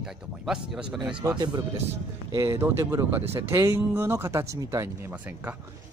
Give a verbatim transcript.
いきたいと思います。よろしくお願いします。同点ブロックです。えー、同点ブロックはですね、天狗の形みたいに見えませんか？